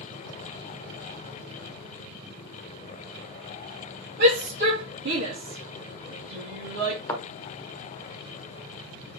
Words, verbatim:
Mister Penis, do you like